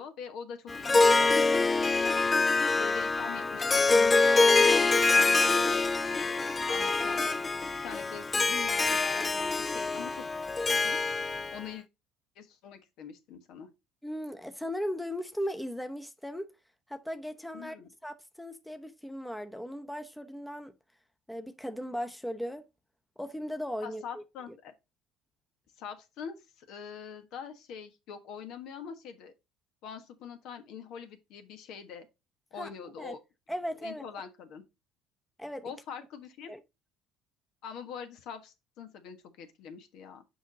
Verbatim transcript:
ve o da çok Onu sormak istemiştim sana. Hımm, eee, sanırım duymuştum ve izlemiştim. Hatta geçenlerde Hımm. Substance diye bir film vardı. Onun başrolünden, eee, bir kadın başrolü. O filmde de Ha, oynuyor diye Substance, biliyorum. e Substance, ııı, da şey yok oynamıyor ama şeyde Once Upon a Time in Hollywood diye bir şeyde Ha, oynuyordu evet. o Evet, genç evet. olan kadın. Evet, O ikisi farklı bir film ama bu arada Substance da beni çok etkilemişti ya.